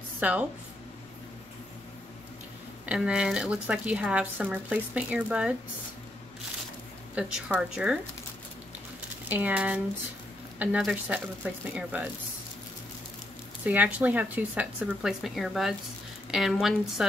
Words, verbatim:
itself. And then it looks like you have some replacement earbuds, the charger, and another set of replacement earbuds. So you actually have two sets of replacement earbuds, and one set